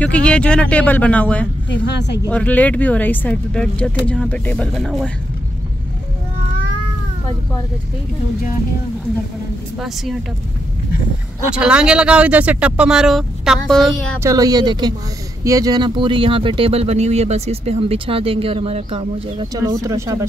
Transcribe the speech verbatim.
क्योंकि ये जो है ना टेबल बना हुआ है। हाँ सही है। और लेट भी हो रहा है, इस साइड पे बैठ जाते हैं जहाँ पे टेबल बना हुआ है। बस यहाँ टप छलांगे लगाओ, इधर से टप्पा मारो टप। चलो ये देखें, ये जो है ना पूरी यहाँ पे टेबल बनी हुई है, बस इस पे हम बिछा देंगे और हमारा काम हो जाएगा। चलो उतरो, शाबाश।